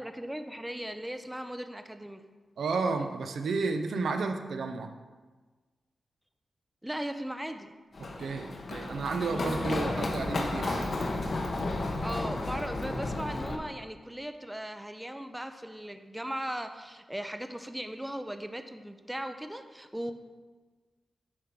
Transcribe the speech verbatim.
الأكاديمية البحرية اللي هي اسمها مودرن أكاديمي. اه بس دي دي في المعادي ولا في التجمع؟ لا، هي في المعادي. اوكي اوكي، انا عندي برضه حد قريب فيها. اه بعرف، ب- بسمع ان هما يعني الكلية بتبقى هرياهم بقى في الجامعة، آه، حاجات المفروض يعملوها وواجبات وبتاع وكده و...